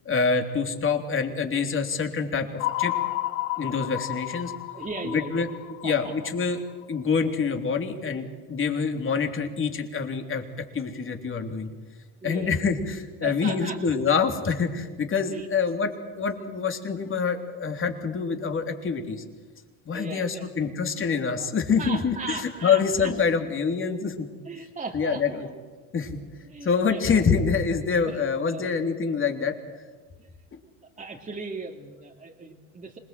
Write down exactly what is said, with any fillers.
uh, to stop, and uh, there's a certain type of chip in those vaccinations Yeah, which yeah, will, yeah, which will go into your body, and they will monitor each and every ac- activity that you are doing. And yeah. uh, we used to laugh because uh, what what Western people had, uh, had to do with our activities, why they Yeah, are so interested in us. Are we some kind of aliens? Yeah, that was. So what do you think, that is there, uh, was there anything like that? actually, um, uh, uh, this